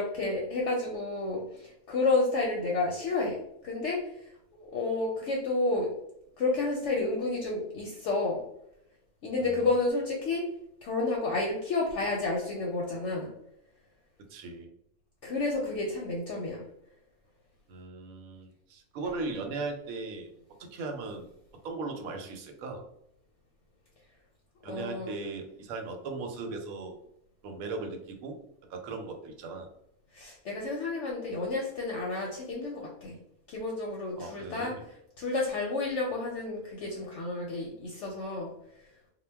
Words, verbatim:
이렇게 해가지고 그런 스타일을 내가 싫어해. 근데 어 그게 또 그렇게 하는 스타일이 은근히 좀 있어. 있는데 그거는 솔직히 결혼하고 아이를 키워봐야지 알 수 있는 거잖아. 그치. 그래서 그게 참 맹점이야. 음, 그거를 연애할 때 어떻게 하면 어떤 걸로 좀 알 수 있을까? 연애할 어, 때 이 사람이 어떤 모습에서 좀 매력을 느끼고 약간 그런 것들 있잖아. 내가 생각해봤는데 연애했을 때는 알아채기 힘든 것 같아. 기본적으로 아, 둘 다, 그래. 둘 다 잘 보이려고 하는 그게 좀 강하게 있어서